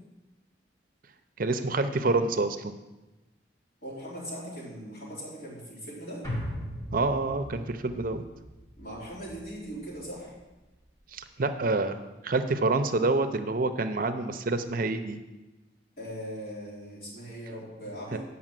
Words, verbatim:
كان اسمه خالتي فرنسا اصلا. هو محمد سعد كان محمد سعد كان في الفيلم ده اه آه، آه، كان في الفيلم دوت. مع محمد هنيدي وكده صح؟ لا، آه، خالتي فرنسا دوت اللي هو كان معاه الممثله اسمها ايه دي. آه اسمها ايه يا رب، عبلة